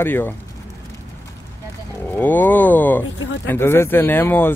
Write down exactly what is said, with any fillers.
Mario. Oh, entonces tenemos